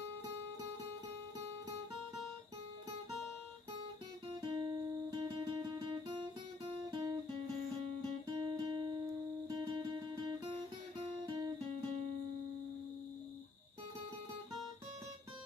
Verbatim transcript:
(no speech)